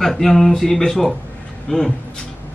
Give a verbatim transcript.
At yung si Beso. Hmm.